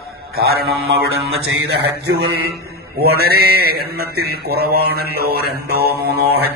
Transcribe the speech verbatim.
കാരണം അവിടുന്ന് ചെയ്ത ഹജ്ജുകൾ വളരെ എണ്ണത്തിൽ കുറവാണല്ലോ. രണ്ടോ മൂന്നോ ഹജ്ജ്